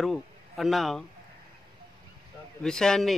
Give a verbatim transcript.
అన్న విషయాన్ని